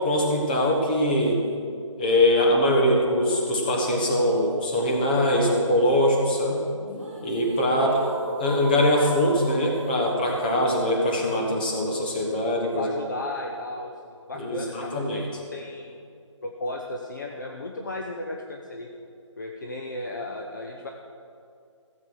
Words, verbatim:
no hospital que é, a maioria dos, dos pacientes são, são renais, oncológicos, sabe? E para angariar fundos, né, para a causa, né, para chamar a atenção da sociedade. Para ajudar e tal. Bacana. Exatamente. Não tem propósito assim, é, é muito mais gratificante seria. Que nem a, a gente vai